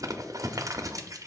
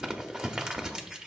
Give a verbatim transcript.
(no speech)